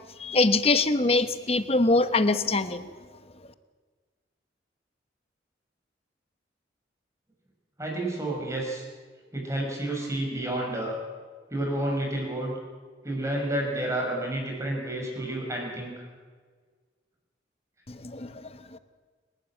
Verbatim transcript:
Education makes people more understanding. I think so, yes. It helps you see beyond uh, your own little world. You learn that there are many different ways to live and think.